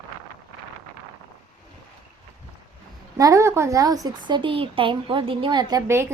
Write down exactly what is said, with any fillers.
நடுவில் கொஞ்ச நேரம் சிக்ஸ் தேர்ட்டி டைம் போல் திண்டிவனத்தில் பிரேக்